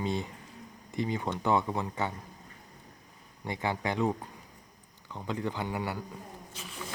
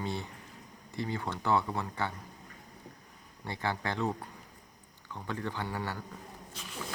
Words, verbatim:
มีที่มีผลต่อกระบวนการในการแปรรูปของผลิตภัณฑ์นั้นๆ